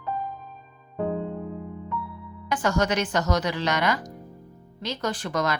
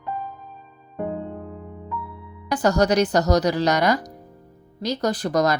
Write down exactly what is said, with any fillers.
సహోదరి సహోదరులారా, మీకు శుభవార్త.